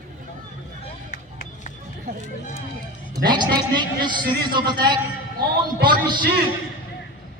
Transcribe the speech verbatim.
Next technique is series of attack on body shield.